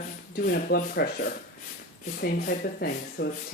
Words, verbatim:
doing a blood pressure, the same type of thing. So it's